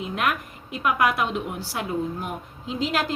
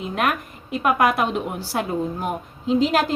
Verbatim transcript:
na ipapataw doon sa loan mo. Hindi natin